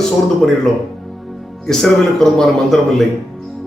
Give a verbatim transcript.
சோர்ந்து பண்ணிடணும். இஸ்ரவேலுக்கு புறம்பான மந்திரம் இல்லை.